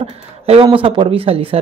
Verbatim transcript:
Ahí vamos a poder visualizar